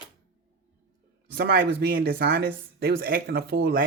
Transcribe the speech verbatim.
somebody was being dishonest. They was acting a fool.